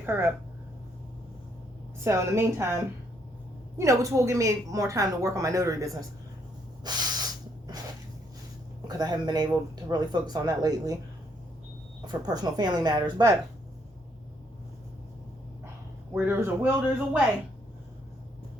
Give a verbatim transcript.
her up. So in the meantime, you know, which will give me more time to work on my notary business. Because I haven't been able to really focus on that lately for personal family matters. But where there's a will, there's a way.